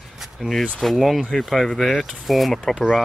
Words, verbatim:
and use the long hoop over there to form a proper raft.